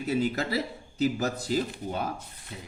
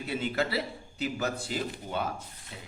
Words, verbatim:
के निकट तिब्बत से हुआ है।